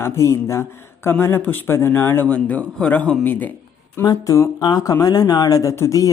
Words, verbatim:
ನಾಭಿಯಿಂದ ಕಮಲ ಪುಷ್ಪದ ನಾಳವೊಂದು ಹೊರಹೊಮ್ಮಿದೆ ಮತ್ತು ಆ ಕಮಲನಾಳದ ತುದಿಯ